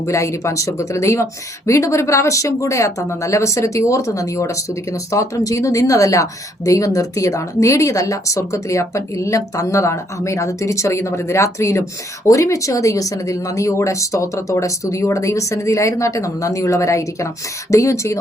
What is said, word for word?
മുമ്പിലായിരിക്കാൻ സ്വർഗത്തിലെ ദൈവം വീണ്ടും ഒരു പ്രാവശ്യം കൂടെ ആ തന്ന നല്ല അവസരത്തെ ഓർത്ത് നന്ദിയോടെ സ്തുതിക്കുന്നു, സ്തോത്രം ചെയ്യുന്നു. നിന്നതല്ല, ദൈവം നിർത്തിയതാണ്, നേടിയതല്ല, സ്വർഗത്തിലെ അപ്പൻ എല്ലാം തന്നതാണ്. ആമേൻ. അത് തിരിച്ചറിയുന്നവർ ഇന്ന് രാത്രിയിലും ഒരുമിച്ച് ദൈവസന്നിധിയിൽ നന്ദിയോടെ സ്തോത്രത്തോടെ സ്തുതിയോടെ ദൈവസന്നിധിയിലായിരുന്നാട്ടെ നമ്മൾ നന്ദിയുള്ളവരായിരിക്കണം. ദൈവം ചെയ്യുന്ന